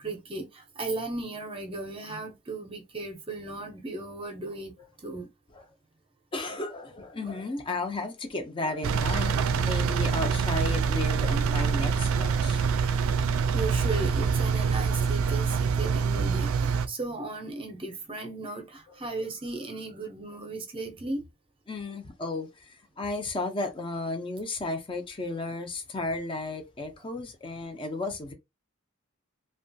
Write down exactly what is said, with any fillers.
tricky. I learned a year ago you have to be careful not be overdo it too. Mm-hmm. I'll have to keep that in mind. Maybe I'll try it with my next batch. Usually it's a nice little secret ingredient. So on a different note, have you seen any good movies lately? Mm, oh, I saw that uh, new sci-fi thriller Starlight Echoes, and it was